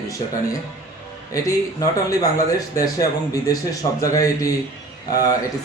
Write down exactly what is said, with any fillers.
বিষয়টা নিয়ে। এটি নট অনলি বাংলাদেশ, দেশে এবং বিদেশে সব জায়গায় এটি এটি